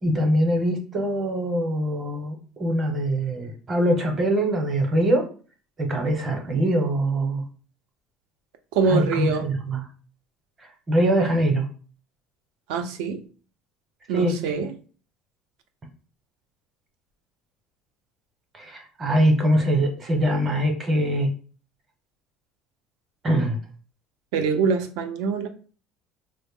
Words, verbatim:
Y también he visto una de Pablo Chapelle, la de Río, de Cabeza Río. Como Ay, ¿cómo se Río. llama? Río de Janeiro. Ah, sí, no Sí. sé. Ay, ¿cómo se, se llama? Es que Película española.